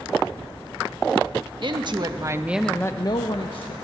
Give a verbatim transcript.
Into it, my men, and let no one